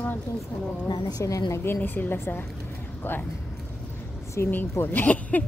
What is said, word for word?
Na na sila, naglinis sila sa kuan, swimming pool.